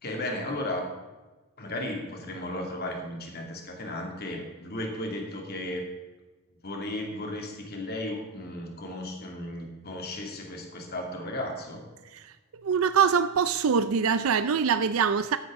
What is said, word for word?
Ok, bene, allora magari potremmo allora trovare come incidente scatenante. Lui, tu hai detto che vorrei- vorresti che lei mh, conos- mh, conoscesse quest- quest'altro ragazzo? Una cosa un po' sordida, cioè noi la vediamo,